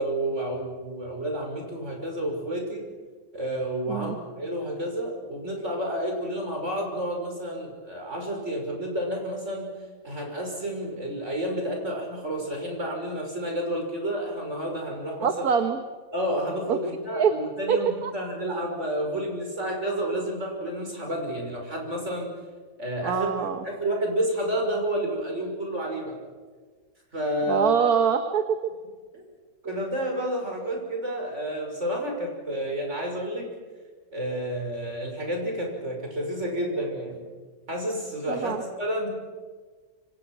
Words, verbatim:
واولاد عمته وهكذا واخواتي، آه، وعم مم. عيله وهكذا، وبنطلع بقى ايه كلنا مع بعض نقعد مثلا عشر ايام. فبنبدا ان احنا مثلا هنقسم الايام بتاعتنا، احنا خلاص رايحين بقى عاملين لنفسنا جدول كده، احنا النهارده هنروح مثلا اصلا. اه هنخرج هنا، اوكي. وتاني يوم مثلا هنلعب فولي من الساعه كذا، ولازم بقى كلنا نصحى بدري. يعني لو حد مثلا آه، اخر اه. اخر واحد بيصحى ده ده هو اللي بيبقى اليوم كله عليه بقى. ف اه. كنا بنعمل بعض حركات كده، آه، بصراحة كانت، آه، يعني عايز أقول لك، آه، الحاجات دي كانت كانت لذيذة جدا يعني. حاسس حاسس طبعا. فعلا